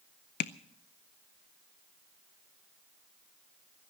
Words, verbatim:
(no speech)